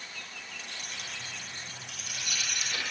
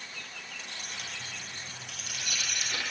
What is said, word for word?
(no speech)